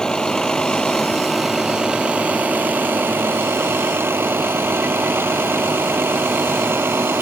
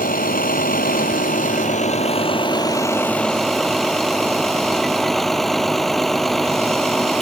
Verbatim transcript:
(no speech)